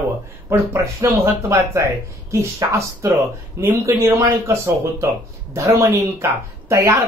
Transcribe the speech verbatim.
पण प्रश्न महत्वाचा आहे की शास्त्र नेमकं निर्माण कसं होतं, धर्म नेमका तयार